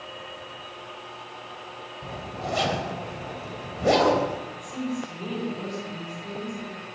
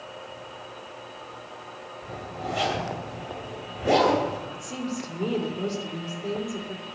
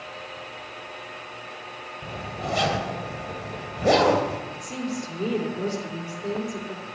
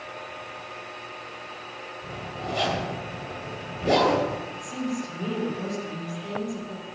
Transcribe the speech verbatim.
Seems to me that most of these things have been